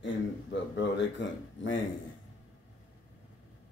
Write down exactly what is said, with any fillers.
And, but bro, they couldn't, man.